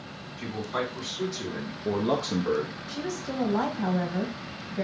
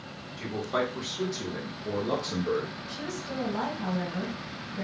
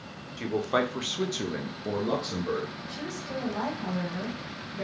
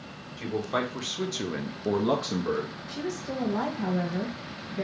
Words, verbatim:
She will fight for Switzerland or Luxembourg. She was still alive, however.